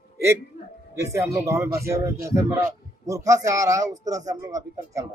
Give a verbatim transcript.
एक जैसे हम लोग गाँव में बसे हुए, जैसे मेरा पुरखा से आ रहा है उस तरह से हम लोग अभी तक चल रहे हैं।